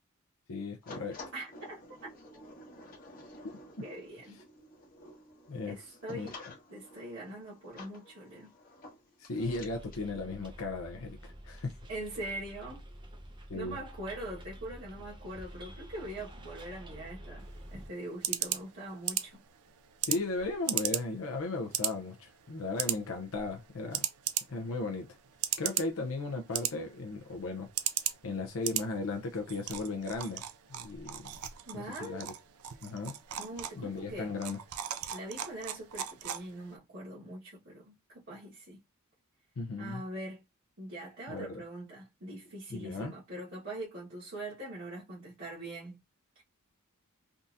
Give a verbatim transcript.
Sí, es correcto. Qué bien. Es Estoy, muy- te estoy ganando por mucho, Leo. Sí, y el gato tiene la misma cara de Angélica. ¿En serio? No me Sí. acuerdo, te juro que no me acuerdo, pero creo que voy a volver a mirar esta, este dibujito, me gustaba mucho. Sí, deberíamos ver. A mí me gustaba mucho. La verdad que me encantaba. Era, era muy bonito. Creo que hay también una parte, en, o bueno, en la serie más adelante creo que ya se vuelven grandes. Y, no sé si la, ¿Va? ajá, No, te donde cuento ya están que grandes. la vi cuando era súper pequeña y no me acuerdo mucho, pero capaz y sí. Uh-huh. A ver, ya te hago A otra ver, pregunta, ya. dificilísima, pero capaz y con tu suerte me logras contestar bien.